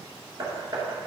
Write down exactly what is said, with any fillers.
(no speech)